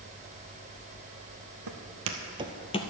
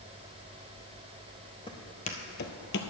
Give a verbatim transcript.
(no speech)